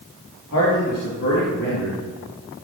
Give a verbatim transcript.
Harden the subverted render